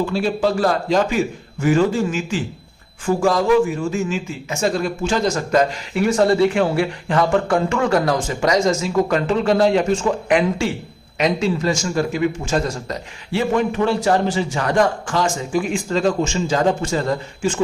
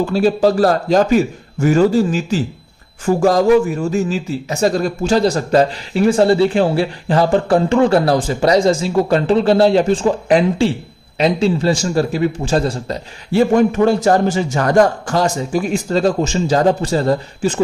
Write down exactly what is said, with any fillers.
रोकने के पगला या फिर विरोधी नीति, फुगावो विरोधी नीति, ऐसा करके पूछा जा सकता है। इंग्लिश वाले देखे होंगे, यहाँ पर कंट्रोल करना, उसे प्राइस राइजिंग को कंट्रोल करना या फिर उसको एंटी एंटी इन्फ्लेशन करके भी पूछा जा सकता है। ये पॉइंट थोड़ा चार में से ज्यादा खास है क्योंकि इस तरह का क्वेश्चन ज्यादा पूछा जाता है कि उसको